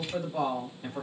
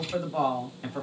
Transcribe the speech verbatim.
for the ball and for